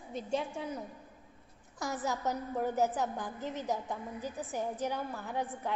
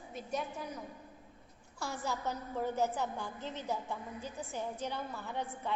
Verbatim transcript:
विद्यार्थ्यांनो, आज आपण बडोद्याचा भाग्यविधाता म्हणजेच सयाजीराव महाराज गाय